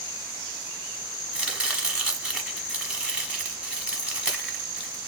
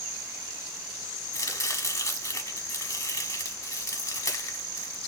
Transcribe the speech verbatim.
(no speech)